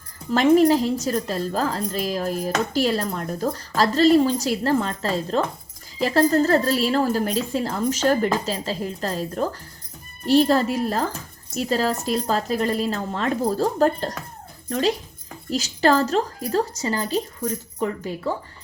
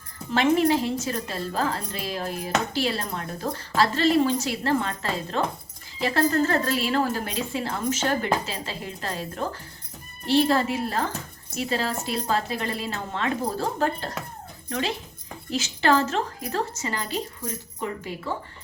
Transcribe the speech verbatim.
ಮಣ್ಣಿನ ಹೆಂಚಿರುತ್ತೆ ಅಲ್ವಾ, ಅಂದರೆ ರೊಟ್ಟಿ ಎಲ್ಲ ಮಾಡೋದು, ಅದರಲ್ಲಿ ಮುಂಚೆ ಇದನ್ನ ಮಾಡ್ತಾಯಿದ್ರು. ಯಾಕಂತಂದರೆ ಅದರಲ್ಲಿ ಏನೋ ಒಂದು ಮೆಡಿಸಿನ್ ಅಂಶ ಬಿಡುತ್ತೆ ಅಂತ ಹೇಳ್ತಾ ಇದ್ರು. ಈಗ ಅದಿಲ್ಲ, ಈ ಥರ ಸ್ಟೀಲ್ ಪಾತ್ರೆಗಳಲ್ಲಿ ನಾವು ಮಾಡ್ಬೋದು. ಬಟ್ ನೋಡಿ, ಇಷ್ಟಾದರೂ ಇದು ಚೆನ್ನಾಗಿ ಹುರಿದುಕೊಳ್ಬೇಕು.